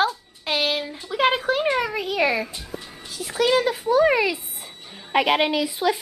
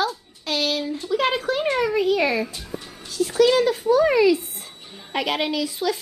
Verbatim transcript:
Oh, and we got a cleaner over here. She's cleaning the floors. I got a new Swift